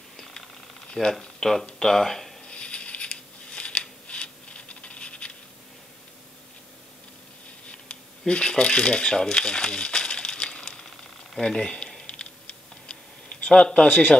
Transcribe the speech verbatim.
Ja tota, yksi kaksikymmentäyhdeksän oli sen hinta. Eli saattaa sisältää